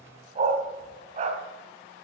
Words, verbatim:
(no speech)